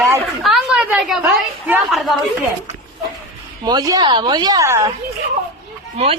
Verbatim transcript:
আঙ্গুরে জায়গা ভাই কি আমার ধরছে মজা মজা মজা